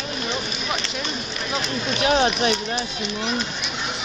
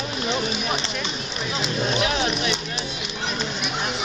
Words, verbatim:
Watching. Yeah, I'd say that, Simone.